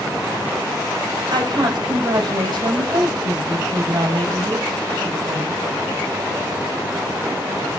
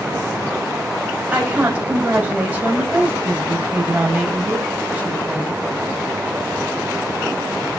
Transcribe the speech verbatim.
I can't congratulate you on the breakthrough, concluded our lady, she said.